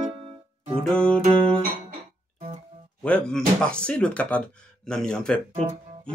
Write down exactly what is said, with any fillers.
Ou do do. Ouais, passer l'autre capable. Non, mais en fait, pour